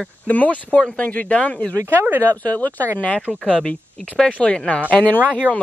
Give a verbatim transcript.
The most important things we've done is we covered it up so it looks like a natural cubby, especially at night. And then right here on the